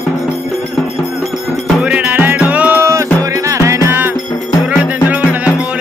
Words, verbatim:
(no speech)